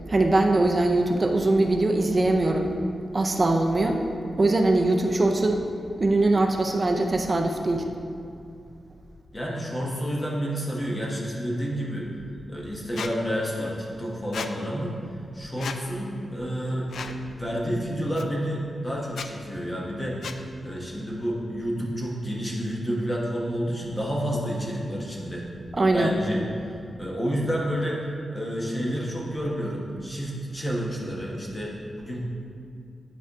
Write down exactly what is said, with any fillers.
Hani ben de o yüzden YouTube'da uzun bir video izleyemiyorum. Asla olmuyor. O yüzden hani YouTube Shorts'un ününün artması bence tesadüf değil. Yani Shorts o yüzden beni sarıyor. Gerçekten dediğim gibi Instagram Reels var, TikTok falan var ama Shorts'un e, verdiği videolar beni daha çok çekiyor. Yani bir de e, şimdi bu YouTube çok geniş bir video platformu olduğu için daha fazla içerik var içinde. Aynen. Bence e, o yüzden böyle e, şeyleri çok görmüyorum. Shift challenge'ları işte bugün